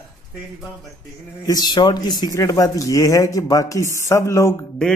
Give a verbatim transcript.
इस शॉट की सीक्रेट बात ये है कि बाकी सब लोग डेढ़